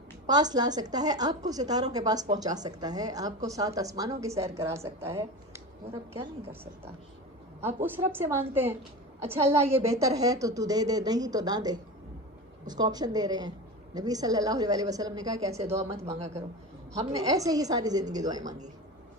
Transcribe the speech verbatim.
पास ला सकता है, आपको सितारों के पास पहुंचा सकता है, आपको सात आसमानों की सैर करा सकता है। वो रब क्या नहीं कर सकता? आप उस रब से मांगते हैं, अच्छा अल्लाह ये बेहतर है तो तू दे दे, नहीं तो ना दे, उसको ऑप्शन दे रहे हैं। नबी सल्लल्लाहु अलैहि वसल्लम ने कहा कि ऐसे दुआ मत मांगा करो। हमने ऐसे ही सारी ज़िंदगी दुआएं मांगी।